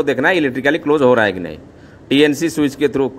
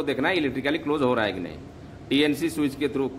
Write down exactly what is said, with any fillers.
देखना है electrically close हो रहा है कि नहीं, टीएनसी स्विच के थ्रू